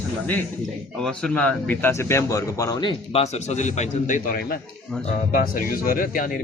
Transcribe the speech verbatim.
भने अब सुरुमा भित्ता चाहिँ ब्याम्बोहरूको बनाउने बाँसहरू सजिलै पाइन्छ नि त तराईमा बाँसहरू युज गरेर त्यहाँनिर